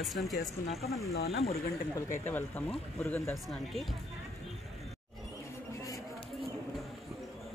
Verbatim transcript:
దర్శనం చేసుకున్నాక మనం లోన మురుగన్ టెంపుల్కి అయితే వెళ్తాము, మురుగన్ దర్శనానికి.